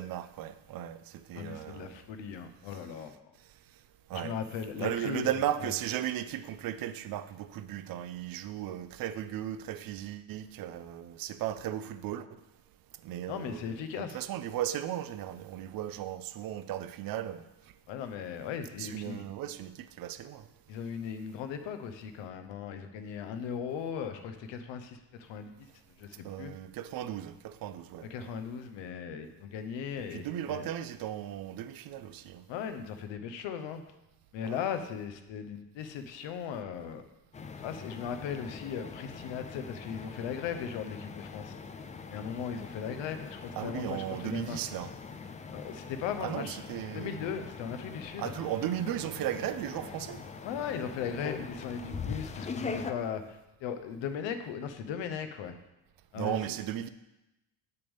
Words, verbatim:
Danemark, ouais, ouais, c'était... Ah, euh... c'est de la folie, hein. Oh là là. Ouais. Je me rappelle. Là, le, le Danemark, c'est jamais une équipe contre laquelle tu marques beaucoup de buts, hein. Ils jouent euh, très rugueux, très physique, euh, c'est pas un très beau football. Mais, non, euh, mais c'est efficace. De toute façon, on les voit assez loin en général. On les voit genre souvent en quart de finale. Ouais, non, mais ouais, c'est une, ouais, c'est une équipe qui va assez loin. Ils ont eu une, une grande époque aussi quand même, hein. Ils ont gagné un euro, je crois que c'était quatre-vingt-six quatre-vingt-dix, je sais plus. Euh, quatre-vingt-douze, quatre-vingt-douze, ouais. quatre-vingt-douze, mais ils ont gagné. Et puis deux mille vingt et un, et... ils étaient en demi-finale aussi, hein. Ouais, ils ont fait des belles choses, hein. Mais là, c'était une déception. Euh... Ah, je me rappelle aussi euh, Pristina, tu sais, parce qu'ils ont fait la grève, les joueurs de l'équipe de France. Et à un moment, ils ont fait la grève. Je crois ah oui, en deux mille dix, là. C'était pas avant, ah c'était deux mille deux, c'était en Afrique du Sud. Ah, tout, en deux mille deux, ils ont fait la grève, les joueurs français? Ah, ils ont fait la grève, ils sont allés plus. Domenech ou... Non, c'était Domenech, ouais. Ah, non, ouais. Mais c'est deux mille dix.